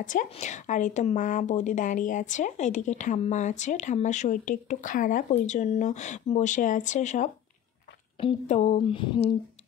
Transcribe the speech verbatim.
আছে। আর এই তো মা বৌদি দাঁড়িয়ে আছে, এদিকে ঠাম্মা আছে, ঠাম্মার শরীরটা একটু খারাপ ওই জন্য বসে আছে সব। তো